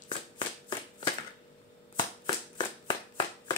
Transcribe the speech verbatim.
(no speech)